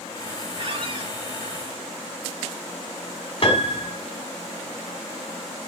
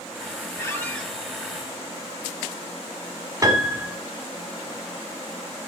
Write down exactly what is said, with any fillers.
(no speech)